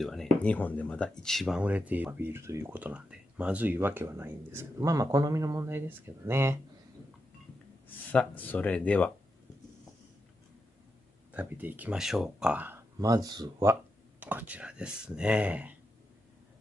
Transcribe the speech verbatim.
はね、日本でまだ一番売れているビールということなんで、まずいわけはないんですけど、まあまあ好みの問題ですけどね。さあ、それでは、食べていきましょうか。まずは、こちらですね。